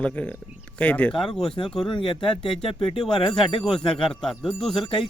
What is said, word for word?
काही सरकार घोषणा करून घेतात, त्यांच्या पेटी भरण्यासाठी घोषणा करतात, दुसरं काही